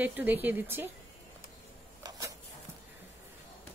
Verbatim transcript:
একটু দেখিয়ে দিচ্ছি।